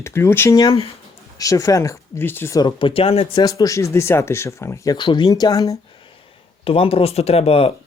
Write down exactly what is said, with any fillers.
Підключення. Шифенг двісті сорок потягне. Це сто шістдесят шифенг. Якщо він тягне, то вам просто треба